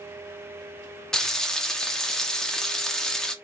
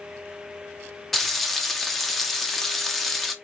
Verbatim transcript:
(no speech)